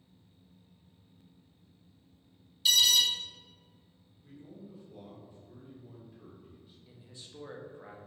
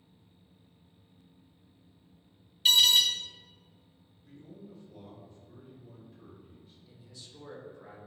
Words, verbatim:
We owned a flock of thirty-one turkeys. In historic practice.